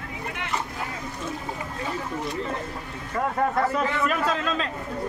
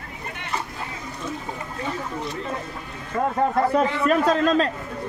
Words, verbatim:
sir sir sir C M sir ಇನ್ನೊಮ್ಮೆ